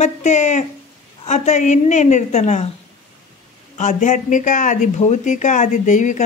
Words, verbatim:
ಮತ್ತು ಆತ ಇನ್ನೇನಿರ್ತಾನ, ಆಧ್ಯಾತ್ಮಿಕ, ಆದಿ ಭೌತಿಕ, ಆದಿ ದೈವಿಕ